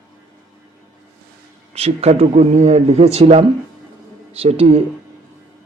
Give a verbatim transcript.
শিক্ষাটুকু নিয়ে লিখেছিলাম সেটি